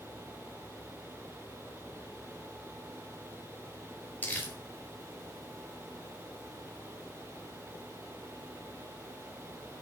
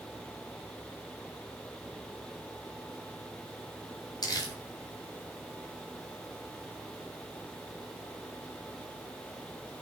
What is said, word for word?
(no speech)